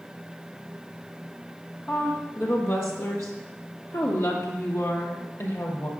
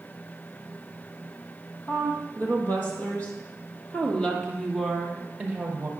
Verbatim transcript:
Ah, little bustlers, how lucky you are, and how